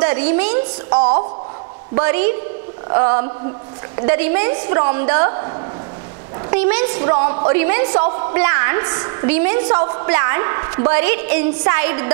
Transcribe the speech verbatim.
the remains of buried um, the remains from the remains from remains of plants remains of plant buried inside the